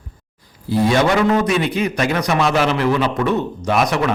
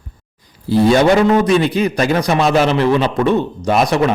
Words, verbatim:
ఎవరునూ దీనికి తగిన సమాధానం ఇవ్వనప్పుడు దాసగుణ